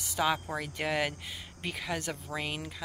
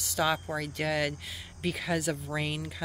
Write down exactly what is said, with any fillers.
stop where I did because of rain